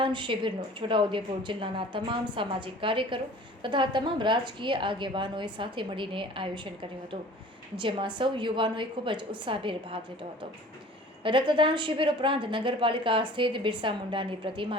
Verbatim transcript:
શિબિરનો છોટાઉદેપુર જિલ્લાના તમામ સામાજિક કાર્યકરો તથા તમામ રાજકીય આગેવાનોએ સાથે મળીને આયોજન કર્યું હતું, જેમાં સૌ યુવાનોએ ખૂબ જ ઉત્સાહભેર ભાગ લીધો હતો। રક્તદાન શિબિર ઉપરાંત નગરપાલિકા સ્થિત બિરસા મુંડાની પ્રતિમા